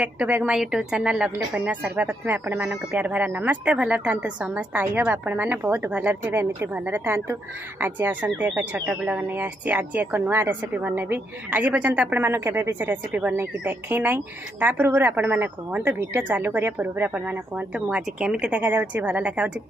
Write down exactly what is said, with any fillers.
Back to back my YouTube channel lovely कन्या सर्वप्रथम आपण मान प्यार भरा नमस्ते। भल था समस्त आई हम आपण मैंने बहुत भल थे एमती भल था। आज आसतु एक छोट ब्लॉग नहीं आसी आज एक नुआ रेसिपी बनैबी। आज पर्यंत आपण मान केबे भी से रेसिपी बनैकी देखै नहीं। ता पूर्व आपण मैंने कहतु वीडियो चालू करिया पूर्व आपण मैंने कहतु मु आज केमिति देखा जाउची भल देखा जाउची